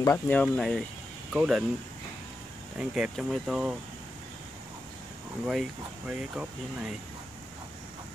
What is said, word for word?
Bát nhôm này cố định đang kẹp trong ô tô, quay quay cái cốt như thế này.